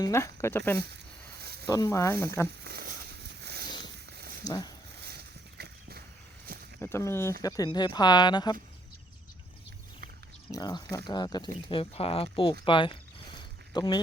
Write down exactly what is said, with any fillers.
นะก็จะเป็นต้นไม้เหมือนกันนะก็จะมีกฐินเทพานะครับนะแล้วก็กฐินเทพาปลูกไปตรงนี้